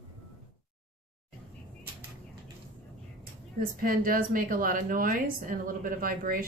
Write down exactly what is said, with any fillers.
This pen does make a lot of noise and a little bit of vibration.